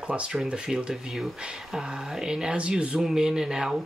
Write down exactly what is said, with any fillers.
cluster in the field of view. Uh, and as you zoom in and out,